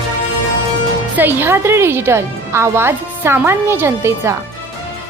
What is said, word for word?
Sahyadri digital, आवाज सामान्य जनतेचा.